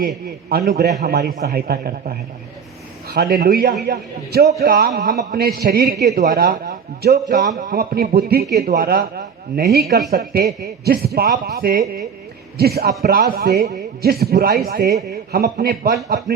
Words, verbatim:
ये अनुग्रह हमारी सहायता करता है। हालेलुया। जो काम हम अपने शरीर के द्वारा, जो काम हम अपनी बुद्धि के द्वारा नहीं कर सकते, जिस पाप से, जिस अपराध से, जिस बुराई से हम अपने बल, अपनी